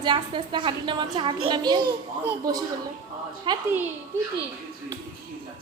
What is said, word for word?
যে আস্তে আস্তে হাঁটু নামাচ্ছে, হাঁটু নামিয়ে বসে পড়লো। হাতি দিদি